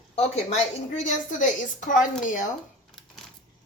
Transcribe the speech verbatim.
Okay, my ingredients today is cornmeal,